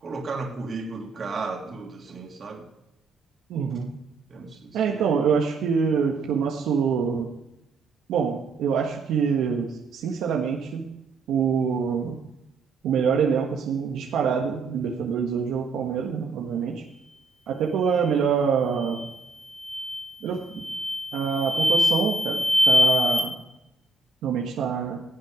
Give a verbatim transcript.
colocar no currículo do cara, tudo assim, sabe? Uhum. É, então, eu acho que, que o nosso... Bom, eu acho que, sinceramente, o, o melhor elenco, assim, disparado do Libertadores hoje é o Palmeiras, né, obviamente. Até pela melhor... melhor a pontuação tá, tá, realmente está